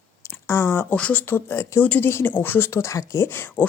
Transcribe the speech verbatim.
অসুস্থ কেউ যদি এখানে অসুস্থ থাকে